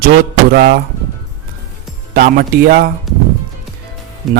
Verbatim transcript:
Jodhpura, Tamtia,